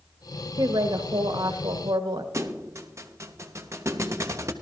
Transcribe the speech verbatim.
His leg a whole awful horrible